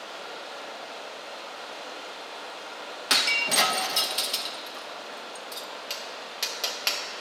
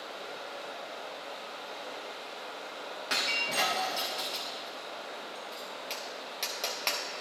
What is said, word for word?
(no speech)